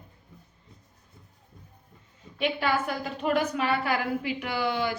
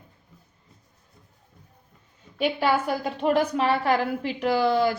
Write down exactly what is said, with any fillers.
एकटा असेल तर थोडंच मळा, कारण पीठ